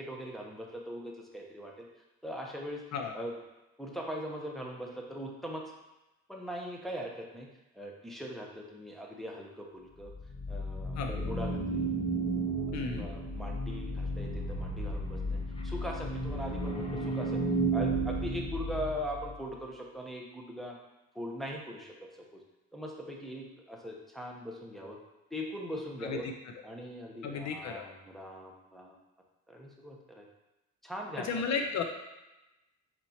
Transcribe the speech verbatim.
वगैरे घालून बसला तर उगाचच काहीतरी वाटेल. तर अशा वेळेस हां. अ, कुर्ता पायजामा जर घालून बसला तर उत्तमच. पण नाही काही हरकत नाही. अ, टी-शर्ट घातलं तुम्ही अगदी हलकं-फुलकं अ, हां. बरमुडा घातली. हं. किंवा मांडी घालता येते तर मांडी घालून बसणे. सुखासन मी तुम्हाला आधी पण म्हटलं सुखासन. अ, अगदी एक गुडघा आपण फोल्ड करू शकतो आणि एक गुडघा फोल्ड नाही करू शकत सपोज. तर मस्तपैकी एक असं छान बसून घ्यावं. टेकून बसून घ्यावं अगदी खरं. आणि अगदी अगदी खरं. राम, राम, राम, राम आणि सुरुवात करायची. छान ध्यान अच्छा मला लागतं. एक